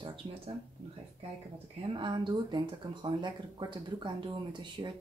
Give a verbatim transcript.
straks met hem. Nog even kijken wat ik hem aandoe. Ik denk dat ik hem gewoon lekker een korte broek aan doe met een shirt